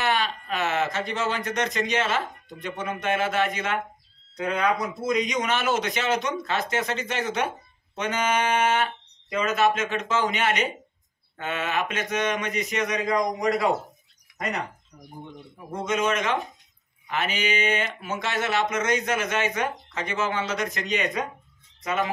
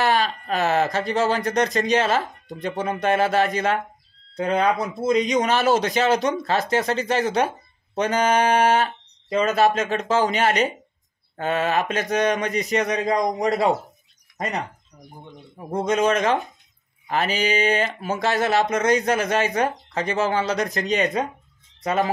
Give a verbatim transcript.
खाकी बाबांचं दर्शन घ्यायला तुमच्या पूनमताईला दाजीला, तर आपण पुरी घेऊन आलो होतो शाळेतून, खास त्यासाठीच जायचं होतं, पण तेवढ्यात आपल्याकडे पाहुणे आले, आपल्याच म्हणजे शेजारी गाव वडगाव आहे ना, गुगल वडगाव, आणि मग काय झालं आपलं रईस झालं जायचं खाकी बाबांना दर्शन घ्यायचं. चला मग